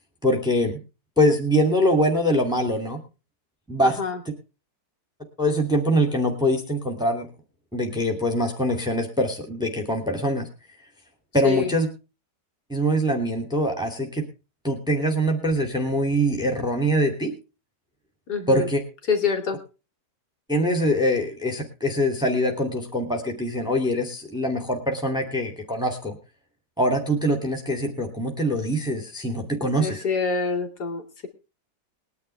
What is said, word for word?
porque, pues, viendo lo bueno de lo malo, ¿no? Vas Ajá. t todo ese tiempo en el que no pudiste encontrar de que, pues, más conexiones perso de que con personas, pero Sí. muchas mismo aislamiento hace que tú tengas una percepción muy errónea de ti, Ujú. porque Sí, es cierto. tienes, eh, esa esa salida con tus compas que te dicen: "Oye, eres la mejor persona que que conozco". Ahora tú te lo tienes que decir, pero ¿cómo te lo dices si no te Es conoces? cierto, sí.